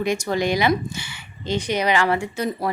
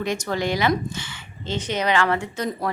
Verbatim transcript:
ঘুরে চলে এলাম। এসে এবার আমাদের তো